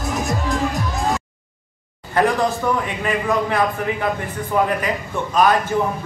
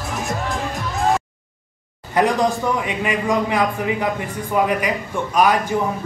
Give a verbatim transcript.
Hello दोस्तों, एक नए ब्लॉग में आप सभी का फिर से स्वागत है। तो आज जो हम